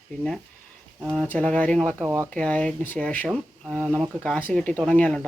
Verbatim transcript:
പിന്നെ ചില കാര്യങ്ങളൊക്കെ ഓക്കെ ആയതിന് ശേഷം നമുക്ക് കാശ് കിട്ടി തുടങ്ങിയാലുണ്ടോ